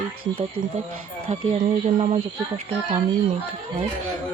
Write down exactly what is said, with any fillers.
চিন্তা চিন্তায় থাকি আমি, ওই জন্য আমার যত কষ্ট হোক আমি মেয়েকে খাই।